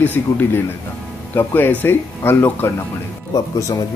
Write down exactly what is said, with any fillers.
Security ले लेगा, तो आपको ऐसे ही अनलॉक करना पड़ेगा। तो आपको समझ